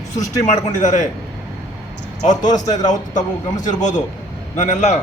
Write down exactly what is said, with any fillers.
ಸೃಷ್ಟಿ ಮಾಡ್ಕೊಂಡಿದ್ದಾರೆ. ಅವ್ರು ತೋರಿಸ್ತಾ ಇದ್ರು, ಅವತ್ತು ತಾವು ಗಮನಿಸಿರ್ಬೋದು. ನಾನೆಲ್ಲ